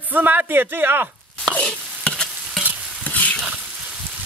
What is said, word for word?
芝麻点缀啊！